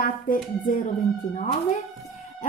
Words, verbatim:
zero ventinove.